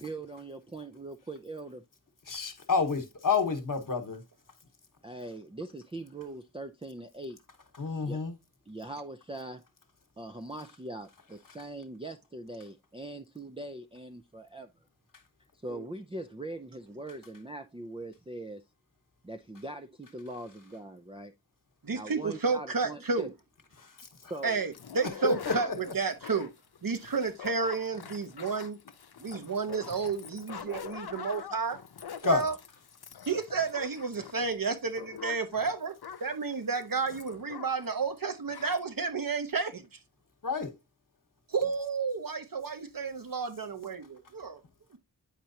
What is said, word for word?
build on your point real quick, Elder. Always, always, my brother. Hey, this is Hebrews thirteen and eight. Mm-hmm. Yahawashi, uh, Hamashiach, the same yesterday and today and forever. So we just read in his words in Matthew where it says that you got to keep the laws of God, right? These now, people so cut too. So, hey, they so cut with that too. These Trinitarians, these one, these oneness, oh, he's, he's the Most High. Well, he said that he was the same yesterday, today, and forever. That means that guy you was reading about in the Old Testament, that was him. He ain't changed. Right. Ooh, why? So why you saying this law done away with? Girl.